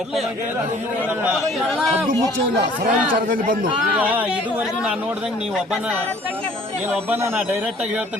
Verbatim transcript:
ಮುಚ್ಚೆ ಇಲ್ಲ, ಸರಾಂಚಾರದಲ್ಲಿ ಬಂದು ಇದುವರೆಗೂ ನಾನು ನೋಡ್ದಂಗೆ ನೀವು ಒಬ್ಬನ ಒಬ್ಬನ ನಾ ಡೈರೆಕ್ಟ್ ಆಗಿ ಹೇಳ್ತೇನೆ.